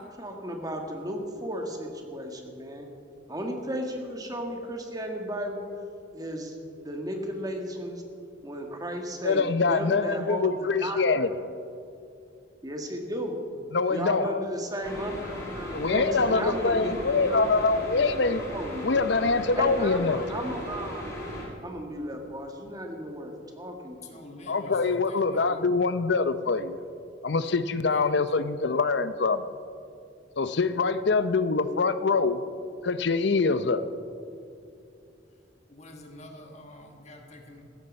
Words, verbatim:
I'm talking about the Luke four situation, man. Only place you can show me Christianity Bible is the Nicolaitans when Christ said that ain't got nothing to do with Christianity. Yes, it do. No, it don't. Under the same umbrella. We ain't talking about the same. We ain't even. We are not antinomian now. I'm gonna mute up, boss. You're not even worth talking to. Okay, well, look, I'll do one better for you. I'm gonna sit you down there so you can learn something. So sit right there, dude, the front row. Cut your ears up.